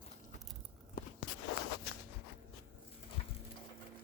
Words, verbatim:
(no speech)